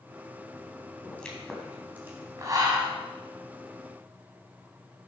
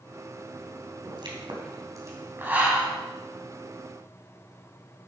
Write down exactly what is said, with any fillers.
(no speech)